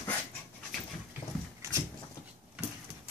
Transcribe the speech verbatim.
(no speech)